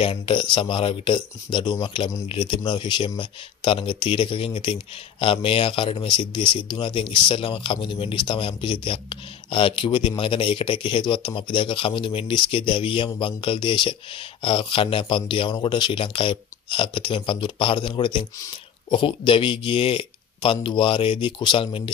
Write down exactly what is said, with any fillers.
යන්ට සමහර විට දඩුවමක් ලැබුණ ඉඩ තිබුණා විශේෂයෙන්ම තරඟ තීරකකින්. ඉතින් මේ ආකාරයට මේ සිද්ධිය සිද්ධ වුණා. ඉතින් ඉස්සෙල්ලාම කමිඳු මෙන්ඩිස් තමයි යම් කිසි දෙයක් කිව්වේ. ඉතින් මම හිතන්නේ ඒකට එක හේතුවක් තමයි අපි දැක්ක කමිඳු මෙන්ඩිස්ගේ දැවියම බංග්ලාදේශ කන්‍යා පන්දු යවනකොට ශ්‍රී ලංකාවේ ප්‍රතිමෙන් පන්දුවට පහර දෙනකොට ඉතින් ඔහු දැවි ගියේ පන්දු වාරයේදී කුසල් මෙන්ඩිස්